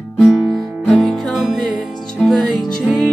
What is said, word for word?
Have you come here to play cheat?